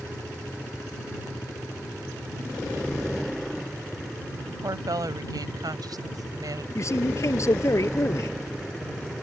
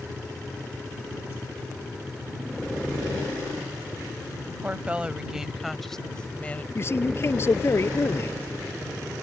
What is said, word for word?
Poor fellow regained consciousness. Man. You see, you came so very early.